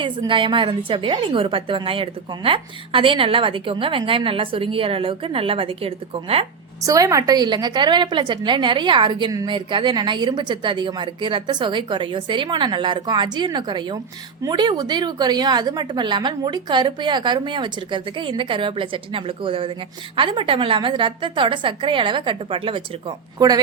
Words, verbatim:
வெங்காயமாக இருந்துச்சு அப்படின்னா நீங்கள் ஒரு பத்து வெங்காயம் எடுத்துக்கோங்க. அதே நல்லா வதக்கிக்கோங்க. வெங்காயம் நல்லா சுருங்கிற அளவுக்கு நல்லா வதக்கி எடுத்துக்கோங்க. சுவை மட்டும் இல்லைங்க, கருவேப்பிலை சட்னியில் நிறைய ஆரோக்கிய நன்மை இருக்குது. அது என்னென்னா இரும்பு சத்து அதிகமாக இருக்குது, ரத்த சோகை குறையும், செரிமானம் நல்லாயிருக்கும், அஜீரணம் குறையும், முடி உதிர்வு குறையும். அது மட்டும் இல்லாமல் முடி கருப்பையாக கருமையாக வச்சுருக்கிறதுக்கு இந்த கருவேப்பிலை சட்னி நம்மளுக்கு உதவுதுங்க. அது மட்டும் இல்லாமல் ரத்தத்தோட சர்க்கரை அளவை கட்டுப்பாட்டில் வச்சுருக்கோம். கூடவே